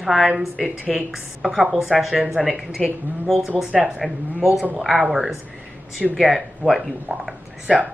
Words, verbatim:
Sometimes it takes a couple sessions and it can take multiple steps and multiple hours to get what you want. So